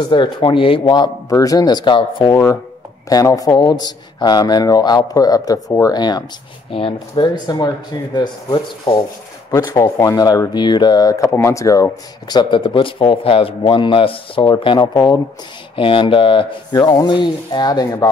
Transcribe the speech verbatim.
This is their twenty-eight watt version. It's got four panel folds um, and it'll output up to four amps. And it's very similar to this Blitzwolf, Blitzwolf one that I reviewed uh, a couple months ago, except that the Blitzwolf has one less solar panel fold. And uh, you're only adding about